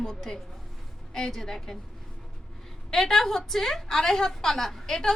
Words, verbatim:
মধ্যে। এই যে দেখেন, এটা হচ্ছে আড়াই হাত পানা, এটা